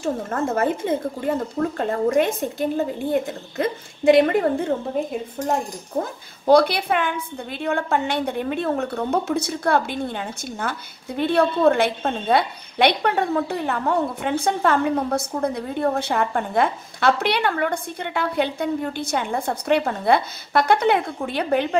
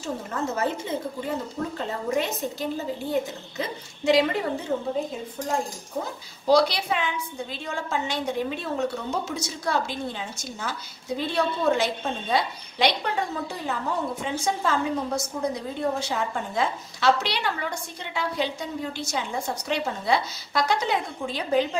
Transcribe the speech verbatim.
வந்தோம்னா அந்த வயிற்றில் இருக்கக்கூடிய அந்த புழுக்களை ஒரே செகண்டில் வெளியேற்றுறதுக்கு இந்த ரெமெடி வந்து ரொம்பவே ஹெல்ப்ஃபுல்லாக இருக்கும். ஓகே ஃப்ரெண்ட்ஸ், இந்த வீடியோவில் பண்ண இந்த ரெமெடி உங்களுக்கு ரொம்ப பிடிச்சிருக்கு அப்படின்னு நீங்கள் நினச்சிங்கன்னா இந்த வீடியோவுக்கு ஒரு லைக் பண்ணுங்கள். லைக் பண்ணுறது மட்டும் இல்லாமல் உங்கள் ஃப்ரெண்ட்ஸ் அண்ட் ஃபேமிலி மெம்பர்ஸ் கூட இந்த வீடியோவை ஷேர் பண்ணுங்கள். அப்படியே நம்மளோட secret of health and beauty சேனலை சப்ஸ்கிரைப் பண்ணுங்கள். பக்கத்தில் இருக்கக்கூடிய பெல்